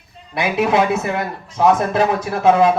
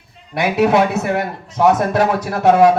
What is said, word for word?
nineteen forty seven స్వాతంత్రం వచ్చిన తర్వాత